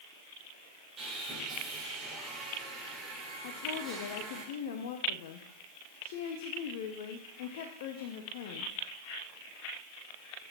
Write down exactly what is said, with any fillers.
I told her that I could do no more for her. She answered me rudely and kept urging her claims.